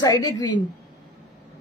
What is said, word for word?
সাইডে গ্রিন।